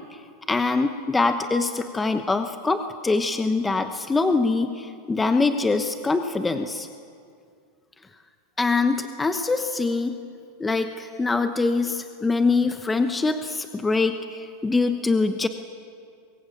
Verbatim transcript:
And that is the kind of competition that slowly damages confidence. And as you see, like nowadays, many friendships break due to